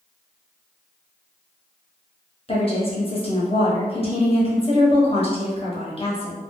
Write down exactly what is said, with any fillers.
Beverages consisting of water containing a considerable quantity of carbonic acid.